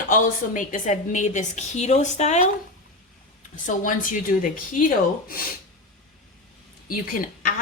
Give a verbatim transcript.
also make this, I've made this keto style. So once you do the keto, you can